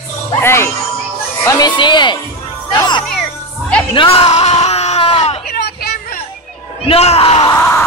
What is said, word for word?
Hey, let me see it. No, come here. No! Get it on camera. No!